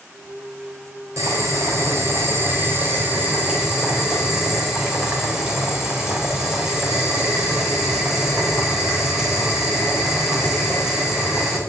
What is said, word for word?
(no speech)